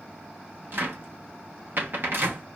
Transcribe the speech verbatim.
(no speech)